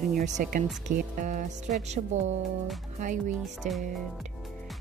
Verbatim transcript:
in your second skin. Uh, stretchable, high-waisted.